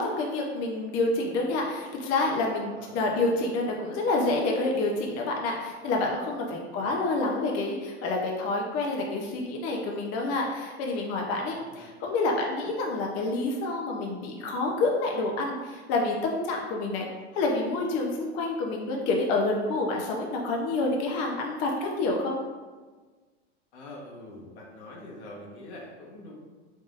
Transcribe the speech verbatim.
cái việc mình điều chỉnh đâu nha. Thực ra ấy là mình ờ, điều chỉnh thôi nó cũng rất là dễ để có thể điều chỉnh đó bạn ạ. Nên là bạn cũng không cần phải quá lo lắng về cái, gọi là, cái thói quen hay là cái suy nghĩ này của mình đâu ha. Vậy thì mình hỏi bạn ấy, không biết là bạn nghĩ rằng là cái lý do mà mình bị khó cưỡng lại đồ ăn là vì tâm trạng của mình này, hay là vì môi trường xung quanh của mình luôn, kiểu như, ở gần khu của bạn sống ấy, nó có nhiều những cái hàng ăn vặt các kiểu không? Ờ, ừ, bạn nói thì giờ mình nghĩ lại cũng đúng.